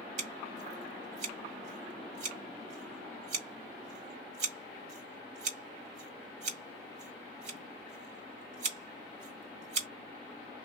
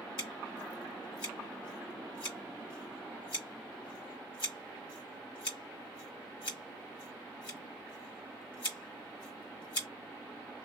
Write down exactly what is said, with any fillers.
(no speech)